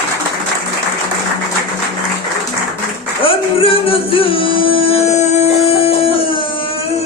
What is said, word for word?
Ömrümüzü